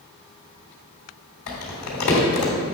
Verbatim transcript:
(no speech)